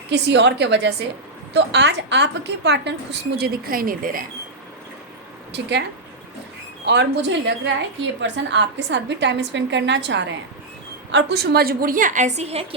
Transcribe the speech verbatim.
किसी और के वजह से, तो आज आपके पार्टनर खुश मुझे दिखाई नहीं दे रहे हैं, ठीक है। और मुझे लग रहा है कि ये पर्सन आपके साथ भी टाइम स्पेंड करना चाह रहे हैं, और कुछ मजबूरियां ऐसी है कि